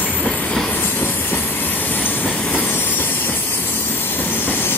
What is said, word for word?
(no speech)